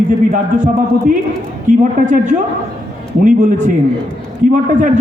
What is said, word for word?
BJP রাজ্য সভাপতি কি ভট্টাচার্য উনি বলেছেন কি ভট্টাচার্য